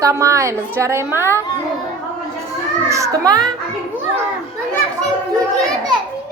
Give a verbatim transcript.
Tutamaymiz. Jaraymi? Tushdimi?